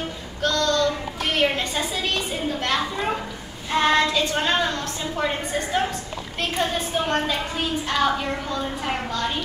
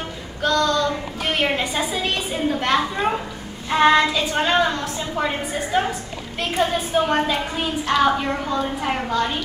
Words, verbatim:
Go do your necessities in the bathroom, and it's one of the most important systems because it's the one that cleans out your whole entire body.